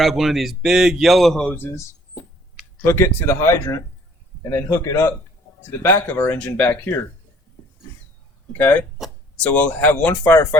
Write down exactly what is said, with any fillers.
Grab one of these big yellow hoses, hook it to the hydrant, and then hook it up to the back of our engine back here. Okay? So we'll have one firefighter